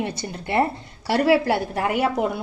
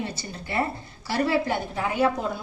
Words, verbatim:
வச்சுருக்கேன். கருவேப்பிலை அதுக்கு நிறையா போடணும்.